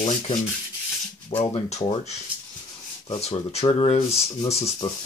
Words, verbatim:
Lincoln welding torch. That's where the trigger is, and this is the